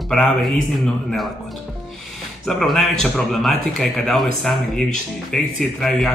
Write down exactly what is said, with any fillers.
prave iznimnu nelagodu. Zapravo najveća problematika je kada ove same gljivične infekcije traju jako